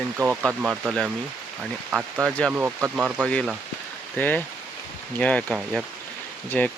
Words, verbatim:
तांकां वखद मारतले आमी. आनी आतां जे आमी वखद मारपाक येयला ते ह्या हेका ह्या जे